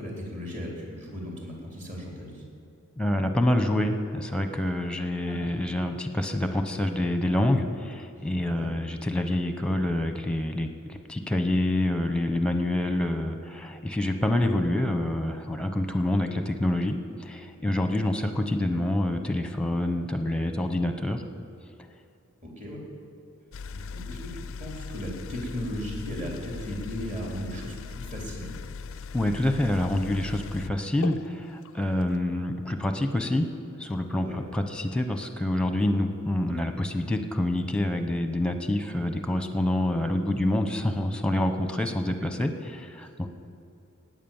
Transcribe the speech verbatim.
La technologie, elle a pu jouer dans ton apprentissage dans ta vie? Heu, elle a pas mal joué. C'est vrai que j'ai j'ai un petit passé d'apprentissage des des langues et heu, j'étais de la vieille école, heu, avec les les les petits cahiers, heu, les les manuels, heu et puis j'ai pas mal évolué, heu, voilà, comme tout le monde avec la technologie et aujourd'hui je m'en sers quotidiennement, heu, téléphone, tablette, ordinateur. Ok, ouais. Et est-ce que tu penses que la technologie, elle a peut-être aidé à rendre les choses plus faciles? Ouais, tout à fait, elle a rendu les choses plus faciles, hem, plus pratiques aussi, sur le plan pra Ouais, praticité parce qu'aujourd'hui nous on a la possibilité de communiquer avec des des natifs, heu, des correspondants, heu, à l'autre bout du monde sans sans les rencontrer, sans se déplacer. Donc